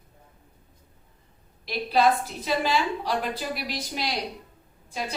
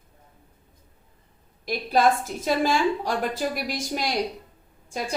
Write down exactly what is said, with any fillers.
एक class teacher ma'am और बच्चों के बीच में चर्चा